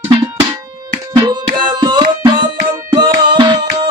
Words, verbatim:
ভুল গেল